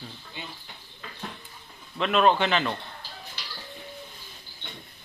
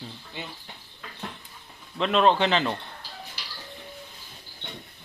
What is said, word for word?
Hmm. Ba nuro ka na no?